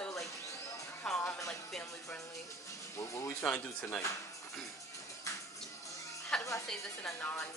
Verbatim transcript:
So like calm and like family friendly. What, what are we trying to do tonight? How do I say this in a non